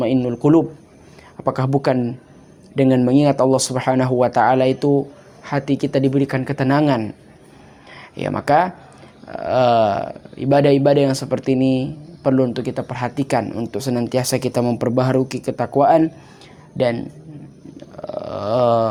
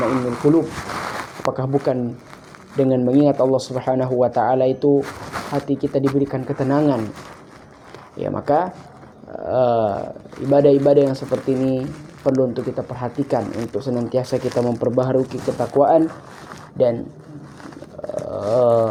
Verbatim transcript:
Innul qulub. Apakah bukan dengan mengingat Allah Subhanahu wa taala itu hati kita diberikan ketenangan? Ya, maka uh, ibadah-ibadah yang seperti ini perlu untuk kita perhatikan, untuk senantiasa kita memperbaharui ketakwaan dan uh,